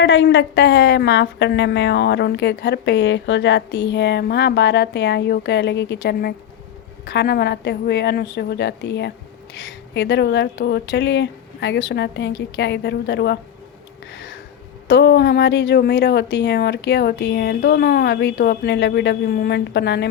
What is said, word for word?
Time लगता है माफ़ करने में और उनके घर पे हो जाती है महाभारत, या यूँ कह लेंगे किचन में खाना बनाते हुए अनु से हो जाती है इधर उधर। तो चलिए आगे सुनाते हैं कि क्या इधर उधर हुआ। तो हमारी जो मीरा होती हैं और क्या होती हैं, दोनों अभी तो अपने लवी डवी मोमेंट बनाने